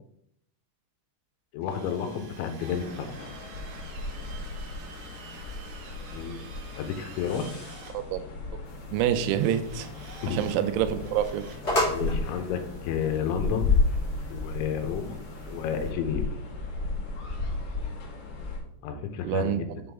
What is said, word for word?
واخدة اللقب بتاع التيران الخمسة. أديك اختيارات؟ اتفضل. ماشي يا ريت عشان مش قد كده في الجغرافيا. ماشي، عندك آه، لندن وروما وجنيف. على فكرة سهل لندن جدا.